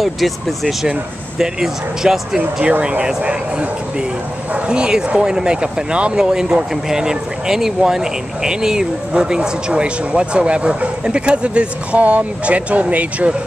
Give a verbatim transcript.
disposition that is just endearing as he can be. He is going to make a phenomenal indoor companion for anyone in any living situation whatsoever, and because of his calm, gentle nature,